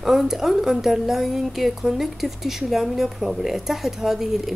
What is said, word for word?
and an underlying connective tissue lamina propria. تحت هذه